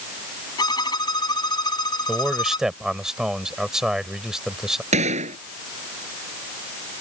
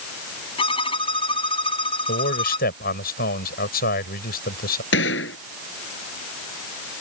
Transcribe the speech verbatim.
The warrior's step on the stones outside reduced them to silence.